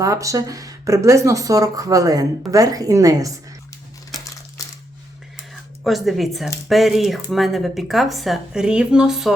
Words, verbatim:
слабше, приблизно сорок хвилин, верх і низ. Ось дивіться, пиріг в мене випікався рівно сорок хвилин.